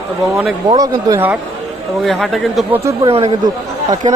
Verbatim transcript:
এবং অনেক বড় কিন্তু এই হাট, এবং এই হাটে কিন্তু প্রচুর পরিমাণে কিন্তু